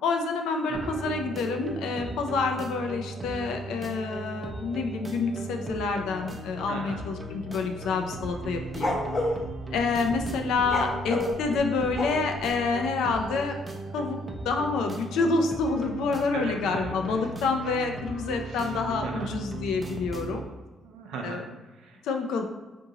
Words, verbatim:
O yüzden hemen böyle pazara giderim. Eee, pazarda böyle, işte, eee, ne bileyim, günlük sebzelerden, eee, Hı almaya hı. çalışırım ki böyle güzel bir salata yapayım. Eee, mesela ette de böyle, eee, herhâlde tavuk daha mı bütçe dostu olur? Bu aralar öyle galiba. Balıktan ve kırmızı etten Hı daha hı. ucuz diye biliyorum. Hı hı. Evet. Tavuk al